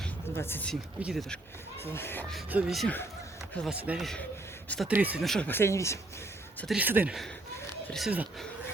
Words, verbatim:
сто двадцять сім. Відійди трошки. сто вісім, сто двадцять дев'ять, сто тридцять. Ну що, останні вісім. сто тридцять один, сто тридцять два.